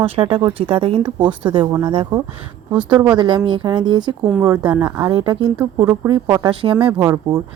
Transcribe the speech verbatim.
মশলাটা করছি তাতে কিন্তু পোস্ত দেবো না। দেখো পোস্তর বদলে আমি এখানে দিয়েছি কুমড়োর দানা, আর এটা কিন্তু পুরোপুরি পটাশিয়ামে ভরপুর।